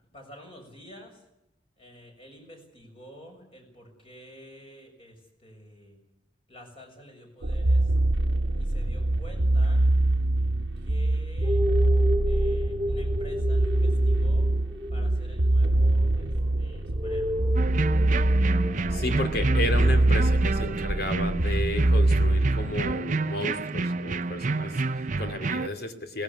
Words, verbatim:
Pasaron los días, eh, él investigó el por qué este, la salsa le dio poderes y se dio cuenta que eh, una empresa lo investigó para ser el nuevo este, superhéroe. Sí, porque era una empresa que se encargaba de construir como monstruos, como personas con habilidades especiales.